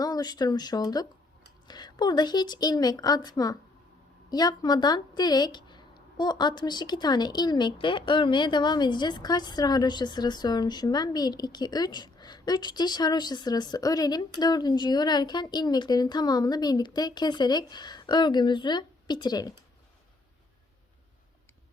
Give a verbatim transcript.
oluşturmuş olduk. Burada hiç ilmek atma yapmadan direkt bu altmış iki tane ilmekle örmeye devam edeceğiz. Kaç sıra haroşa sırası örmüşüm ben? bir, iki, üç. üç diş haroşa sırası örelim. dördüncüyü örerken ilmeklerin tamamını birlikte keserek örgümüzü bitirelim.